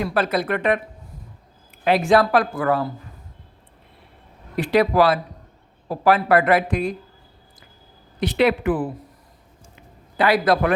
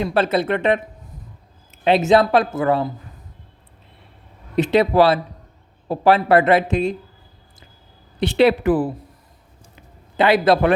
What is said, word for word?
simple calculator example programme step one open PyDrive three step to type the following